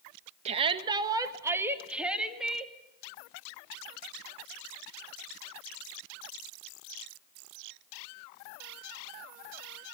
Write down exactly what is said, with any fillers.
Ten dollars? Are you kidding me?